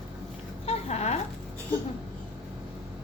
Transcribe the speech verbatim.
Haha.